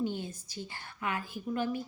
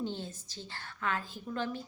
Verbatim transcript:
নিয়ে এসেছি। আর এগুলো আমি